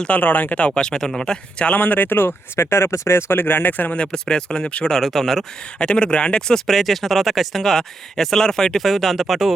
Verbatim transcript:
ఫలితాలు రావడానికి అయితే అవకాశం అయితే ఉందన్నమాట. చాలామంది రైతులు స్పెక్టర్ ఎప్పుడు స్ప్రే చేసుకోవాలి, గ్రాండెక్స్ అనే మంది ఎప్పుడు స్ప్రే చేసుకోవాలని చెప్పి కూడా అడుగుతూ ఉన్నారు. అయితే మీరు గ్రాండెక్స్ స్ప్రే చేసిన తర్వాత ఖచ్చితంగా ఎస్ఎల్ఆర్ ఫైవ్ టీ ఫైవ్ దాంతోపాటు